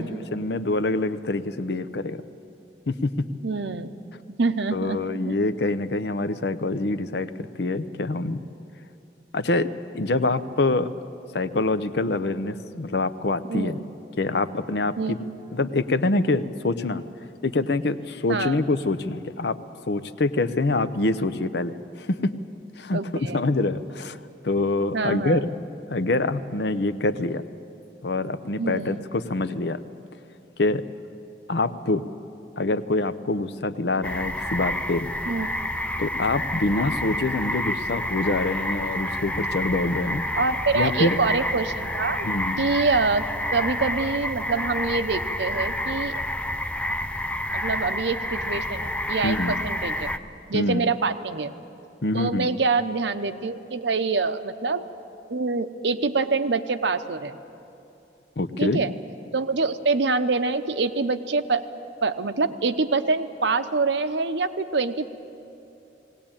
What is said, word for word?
Situation में दो अलग अलग तरीके से बिहेव करेगा। तो ये कहीं ना कहीं हमारी साइकोलॉजी डिसाइड करती है कि हम अच्छा जब आप साइकोलॉजिकल अवेयरनेस मतलब आपको आती है कि आप अपने आप की मतलब एक कहते हैं ना कि सोचना, ये कहते हैं कि सोचने हाँ को सोचना कि आप सोचते कैसे हैं आप ये सोचिए पहले। तो ओके समझ रहे हो? तो हाँ अगर हाँ अगर आपने ये कर लिया और अपने पैटर्न्स को समझ लिया कि आप अगर कोई आपको गुस्सा दिला रहा है किसी बात पे तो आप बिना सोचे समझे गुस्सा हो जा रहे हैं और उसके ऊपर चढ़ दौड़ रहे हैं और मेरा या फिर एक और एक क्वेश्चन था हम्म, कि कभी कभी मतलब हम ये देखते हैं कि मतलब अभी एक सिचुएशन या एक हम्म, परसेंटेज है, जैसे मेरा हम्म, पार्किंग है, हम्म, तो मैं हम्म, क्या ध्यान देती हूँ कि भाई अ, मतलब एटी परसेंट बच्चे पास हो रहे हैं, ओके ठीक है, तो मुझे उस पर ध्यान देना है कि एटी बच्चे प, प, मतलब एटी परसेंट पास हो रहे हैं या फिर ट्वेंटी